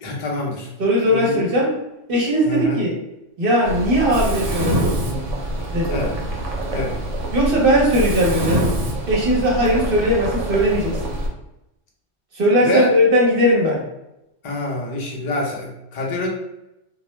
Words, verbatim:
Tamamdır. Soruyu zorlaştıracağım. Eşiniz dedi ki, ya niye abine söylüyorsun dedi. Evet. Evet. Yoksa ben söyleyeceğim dedi. Eşinize hayır söyleyemezsin, söylemeyeceksin. Söylersen evden giderim ben. Aa, işi biraz Kadir